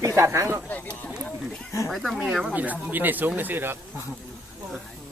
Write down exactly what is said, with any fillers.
พี่สาดหางเนาะไม่ต้องเมียว่าบินบินในสูงเลยซื้อหรอ